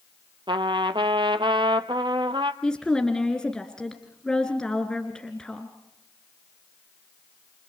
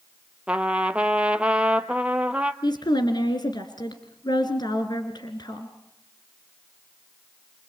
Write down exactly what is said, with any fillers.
These preliminaries adjusted, Rose and Oliver returned home.